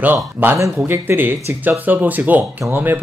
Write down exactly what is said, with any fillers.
많은 고객들이 직접 써보시고 경험해